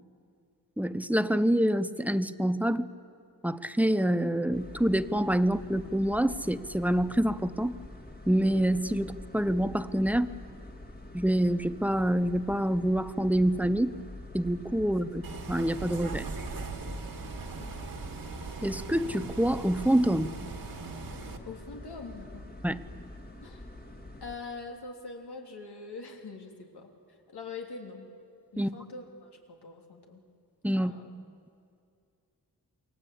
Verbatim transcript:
Ouais, s la famille, heu, c'est indispensable. Après, heu, tout dépend. Par exemple, pour moi, c'est c'est vraiment très important, mais si je trouve pas le bon partenaire, je vais je vais pas je vais pas vouloir fonder une famille et du coup, heu, enfin, il y a pas de regret. Est-ce que tu crois aux fantômes? Aux fantômes? Ouais. Heu, sincèrement, je je sais pas. La vérité, non. Les Mmh. fantômes, non, je crois pas aux fantômes. Mmh. Enfin